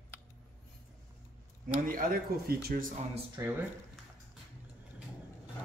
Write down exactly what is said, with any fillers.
One of the other cool features on this trailer